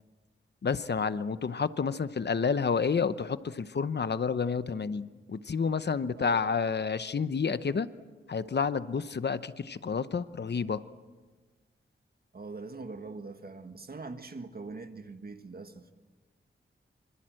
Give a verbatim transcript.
بس يا معلم، وتقوم حاطه مثلا في القلاية الهوائية أو تحطه في الفرن على درجة مية وتمانين وتسيبه مثلا بتاع آه، عشرين دقيقة كده. هيطلع لك بص بقى كيكة شوكولاتة رهيبة. اه ده لازم اجربه ده فعلا، بس انا ما عنديش المكونات دي في البيت للاسف.